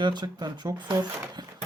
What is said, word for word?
Gerçekten çok zor.